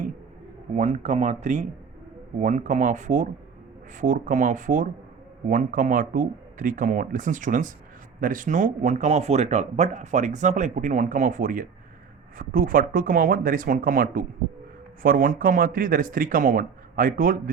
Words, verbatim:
one comma three, one comma four, four comma four, one comma two, three comma one. Listen students, there is no one comma four at all, but for example I put in one comma four here. For two, for two comma one there is one comma two. For one comma three there is three comma one. I told this